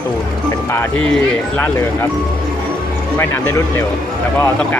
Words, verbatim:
ตูนเป็นปลาที่ล่าเริงครับว่ายน้ำได้รวดเร็วแล้วก็ต้องการ